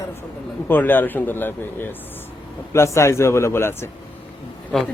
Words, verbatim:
পরলে আরো সুন্দর লাগবে। ইয়েস, প্লাস সাইজও अवेलेबल আছে।